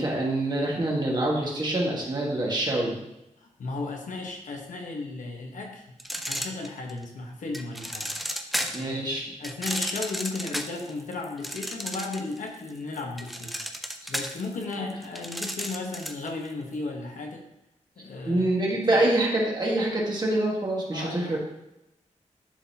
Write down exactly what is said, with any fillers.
ان احنا نلعب بلاي ستيشن اثناء الشوي. ما هو اثناء ش... اثناء ال... الاكل هنشغل حاجه اسمها فيلم ولا حاجه. ماشي. اثناء الشوي ممكن الرجاله تلعب بلاي ستيشن وبعد الاكل نلعب بلاي ستيشن. بس ممكن نجيب فيلم مثلا غبي منه فيه ولا حاجه. أه... نجيب بقى اي حاجه اي حاجه تسلي بقى خلاص مش هتفرق.